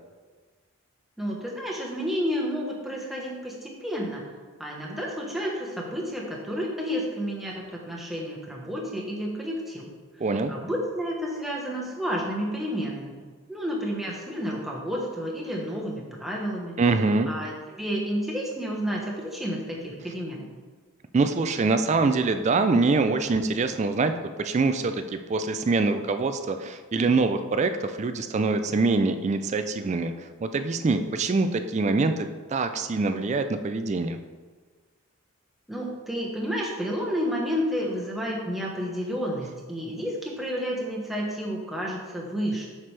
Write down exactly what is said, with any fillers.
Ну, ты знаешь, изменения могут происходить постепенно, а иногда случаются события, которые резко меняют отношение к работе или коллективу. Понял. Обычно это связано с важными переменами, ну, например, сменой руководства или новыми правилами. Мгм. А тебе интереснее узнать о причинах таких перемен? Ну, слушай, на самом деле, да, мне очень интересно узнать, вот почему все-таки после смены руководства или новых проектов люди становятся менее инициативными. Вот объясни, почему такие моменты так сильно влияют на поведение? Ну, ты понимаешь, переломные моменты вызывают неопределенность, и риски проявлять инициативу кажутся выше.